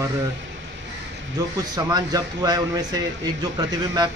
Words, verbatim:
और जो कुछ सामान जब्त हुआ है उनमें से एक जो प्रतिबिंब मैप